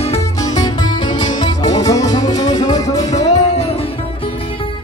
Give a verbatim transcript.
Sabor, sabor, sabor, sabor, sabor, sabor, sabor.